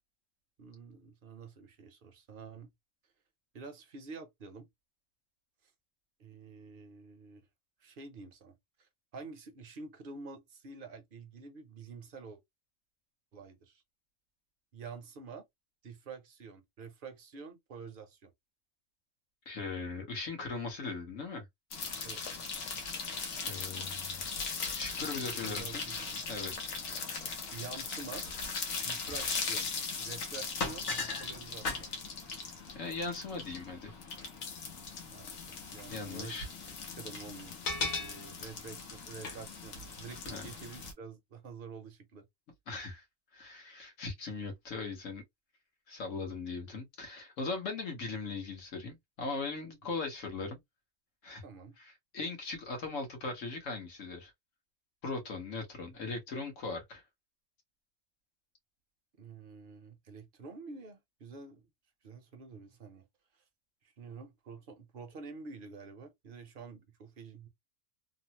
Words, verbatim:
Hmm, sana nasıl bir şey sorsam? Biraz fiziğe atlayalım. Ee, şey diyeyim sana. Hangisi ışın kırılmasıyla ilgili bir bilimsel olaydır? Yansıma, difraksiyon, refraksiyon, polarizasyon. Ee, ışın kırılması dedin değil mi? Evet. Ee, şıkları bir daha verirsin. Evet. Yansıma, difraksiyon, refraksiyon, polarizasyon. E, yansıma diyeyim hadi. Yani yanlış. Kırılma olmuyor. Refraksiyon, refraksiyon. Direkt geçebiliriz. Biraz daha zor oldu şıklı. Fikrim yoktu. O yüzden salladım diyebilirim. O zaman ben de bir bilimle ilgili sorayım. Ama benim kolay sorularım. Tamam. En küçük atom altı parçacık hangisidir? Proton, nötron, elektron, kuark. Hmm, elektron muydu ya? Güzel güzel soru da bir saniye. Düşünüyorum. Proton, proton en büyüğüydü galiba. Ya da şu an çok feci